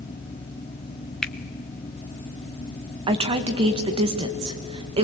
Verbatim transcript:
I tried to gauge the distance.